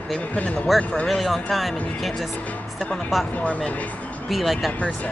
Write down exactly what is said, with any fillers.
They've been putting in the work for a really long time, and you can't just step on the platform and be like that person.